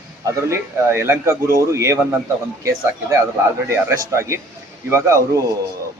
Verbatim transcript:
ಅದರಲ್ಲಿ ಯಲಹಂಕ ಗುರು ಅವರು A one ಅಂತ ಒಂದು ಕೇಸ್ ಹಾಕಿದೆ, ಅದರಲ್ಲಿ ಆಲ್ರೆಡಿ ಅರೆಸ್ಟ್ ಆಗಿ ಇವಾಗ ಅವರು